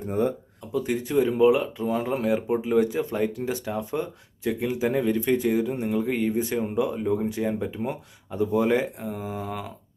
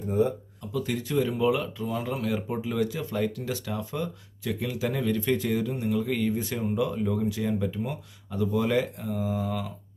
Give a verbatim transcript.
വരുന്നത്. അപ്പോൾ തിരിച്ചു വരുമ്പോൾ ട്രിവാൻഡ്രം എയർപോർട്ടിൽ വെച്ച് ഫ്ലൈറ്റിൻ്റെ സ്റ്റാഫ് ചെക്കിനിൽ തന്നെ വെരിഫൈ ചെയ്തിട്ട് നിങ്ങൾക്ക് ഇ വിസ ഉണ്ടോ, ലോഗിൻ ചെയ്യാൻ പറ്റുമോ, അതുപോലെ